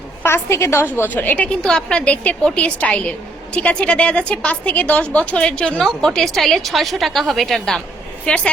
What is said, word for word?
পাঁচ থেকে দশ বছর। এটা কিন্তু আপনার দেখতে কোটি স্টাইলের, ঠিক আছে? এটা দেওয়া যাচ্ছে পাঁচ থেকে দশ বছরের জন্য কোটি স্টাইলের, ছয়শো টাকা হবে এটার দাম।